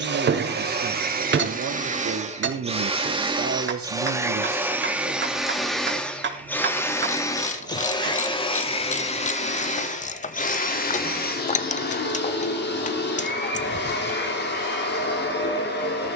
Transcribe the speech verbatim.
Yes, a wonderful, luminous, starless moonlit.